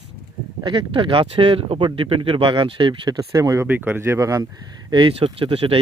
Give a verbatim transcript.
এক একটা গাছের উপর ডিপেন্ড করে বাগান সেই সেটা সেম ওইভাবেই করে, যে বাগান এইচ হচ্ছে তো সেটা